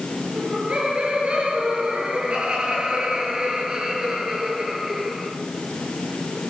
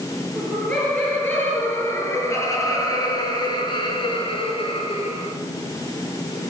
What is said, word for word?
(no speech)